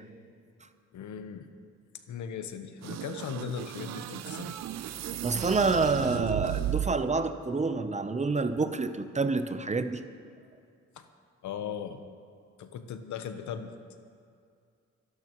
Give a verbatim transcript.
النجاسة دي ما كانش عندنا الحاجات دي في المدرسة. اصل انا الدفعه اللي بعد الكورونا اللي عملوا لنا البوكلت والتابلت والحاجات دي. اه، انت كنت داخل بتابلت؟